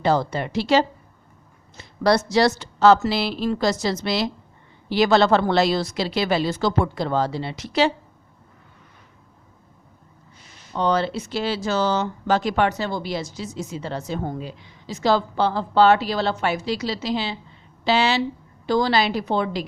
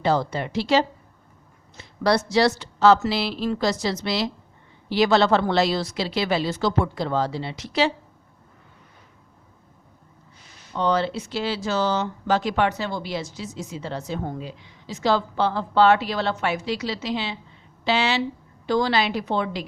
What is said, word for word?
होता है। ठीक है, बस जस्ट आपने इन क्वेश्चंस में ये वाला फार्मूला यूज़ करके वैल्यूज़ को पुट करवा देना है। ठीक है, और इसके जो बाकी पार्ट्स हैं वो भी एज इट इज़ इसी तरह से होंगे। इसका पार्ट ये वाला फाइव देख लेते हैं। Ten to ninety four degree